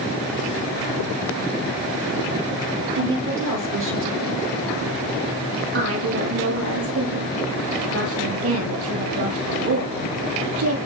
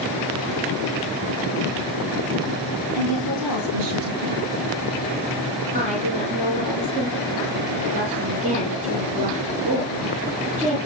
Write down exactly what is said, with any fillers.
I never tell special time. I didn't know what I was thinking. Touching again, she was